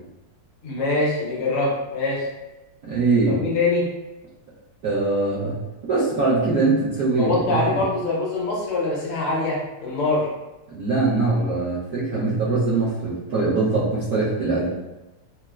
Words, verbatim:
ماشي نجربها ماشي. طب ايه ايه تاني؟ آه بس بعد كده انت تسوي. اوطي عليه برضو زي الرز المصري ولا بسيبها عالية النار؟ لا النار، آه، تتركها مثل الرز المصري بالطريقة بالضبط نفس طريقة العجن.